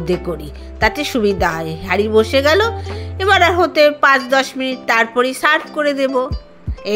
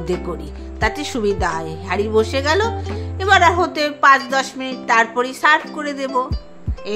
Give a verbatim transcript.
দে করি, তাতে সুবিধা হয়। হাঁড়ি বসে গেল, এবার হতে পাঁচ দশ মিনিট, তারপরই সার্ভ করে দেব।